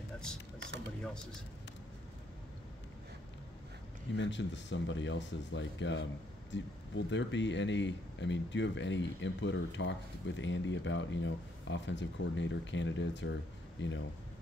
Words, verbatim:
That's, that's somebody else's. You mentioned the somebody else's, like, um, do, will there be any, I mean, do you have any input or talk with Andy about, you know, offensive coordinator candidates or, you know,